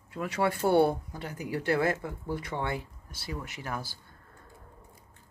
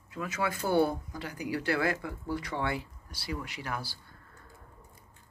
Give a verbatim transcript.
Do you want to try four? I don't think you'll do it, but we'll try. Let's see what she does.